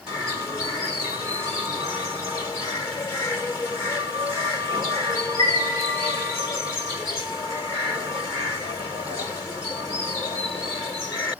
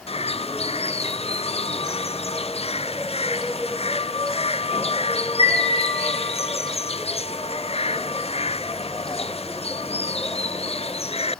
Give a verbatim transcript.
(no speech)